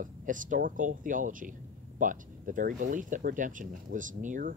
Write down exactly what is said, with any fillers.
historical theology, but the very belief that redemption was near